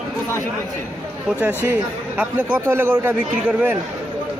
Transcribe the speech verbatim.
পঁচাশি। আপনি কত হলে গরুটা বিক্রি করবেন?